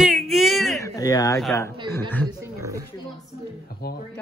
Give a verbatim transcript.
Yeah, I got it.